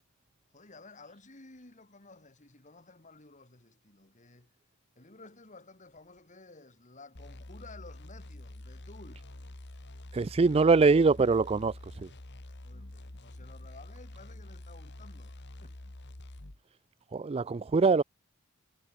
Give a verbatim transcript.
Joder, y a ver, a ver si lo conoces y si conoces más libros de ese estilo. Que el libro este es bastante famoso, que es La conjura de los necios, de Tull. Eh, sí, no lo he leído, pero lo conozco, sí. Joder, pues, pues se lo regalé y parece que le está gustando. Jo, La conjura de